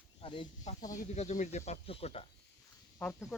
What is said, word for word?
আর এই পাশাপাশি দুটো জমির যে পার্থক্যটা পার্থক্য